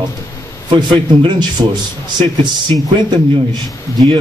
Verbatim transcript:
Foi feito um grande esforço, cerca de cinquenta milhões de euros.